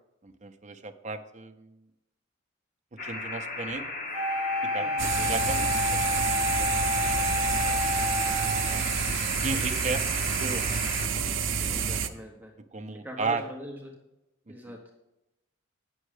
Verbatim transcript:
Não podemos deixar de parte hum, protegermos o nosso planeta e tal. Já estamos. Que enriquece pessoas Exatamente, né? de como Ficar mais lutar. valioso. Uhum. Exato.